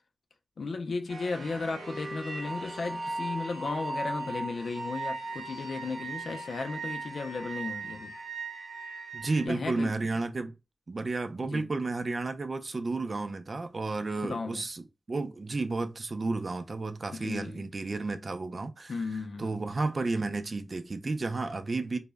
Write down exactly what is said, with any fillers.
मतलब ये चीज़ें अभी अगर आपको देखने को मिलेंगी तो शायद किसी मतलब गांव वगैरह में भले मिल गई हो या आपको चीज़ें देखने के लिए, शायद शहर में तो ये चीज़ें अवेलेबल नहीं होंगी अभी। जी या है बिल्कुल, मैं कहीं? हरियाणा के बढ़िया वो जी। बिल्कुल मैं हरियाणा के बहुत सुदूर गांव में था। और गांव में। उस वो जी बहुत सुदूर गांव था, बहुत काफी जी जी। इंटीरियर में था वो गांव। हम्म हम्म तो हम्म। वहां पर ये मैंने चीज देखी थी, जहां अभी भी